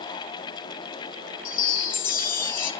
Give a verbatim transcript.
(no speech)